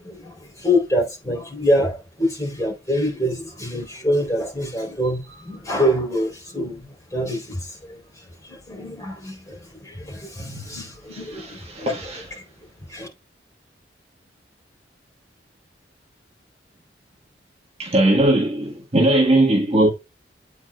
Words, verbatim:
hope that Nigeria puts in their very best in ensuring that things are done very well. So that is it. Yeah, you know, you know, even the poor